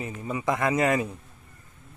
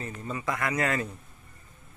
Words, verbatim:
Ini mentahannya nih.